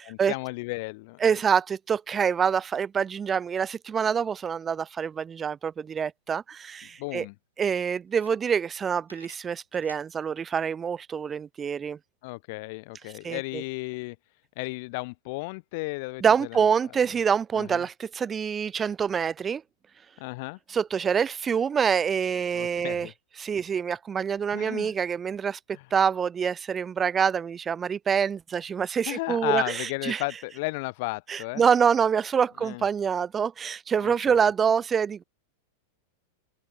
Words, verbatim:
E Alziamo il livello. esatto, ho detto: "Okay, vado a fare il bungee jumping." La settimana dopo sono andata a fare il bungee jump proprio diretta e Boom. e devo dire che è stata una bellissima esperienza, lo rifarei molto volentieri. Okay, okay. Sì, sì. Eri eri da un ponte? Da dove Da ti un sei ponte, sì, lanciata? da un ponte Ah-ah. all'altezza di cento metri. Ah-ah. Sotto c'era il fiume, ehm Okay. sì, sì, mi ha accompagnato una mia amica che mentre aspettavo di essere imbragata mi diceva: "Ma ripensaci, ma sei sicura?" Ah, perché Cioè l'hai fatte lei non l'ha fatto, eh? no, no, no, mi ha solo Eh. accompagnato. Cioè proprio la Okay. dose di